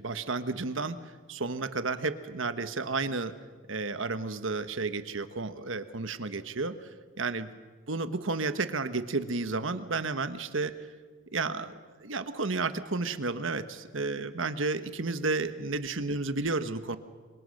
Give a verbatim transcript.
Başlangıcından sonuna kadar hep neredeyse aynı, eee, aramızda şey geçiyor, ko eee, konuşma geçiyor. Yani bunu bu konuya tekrar getirdiği zaman ben hemen, işte, "Ya ya bu konuyu artık konuşmayalım. Evet, eee, bence ikimiz de ne düşündüğümüzü biliyoruz bu konu"